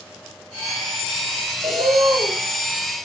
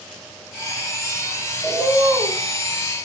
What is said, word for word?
(no speech)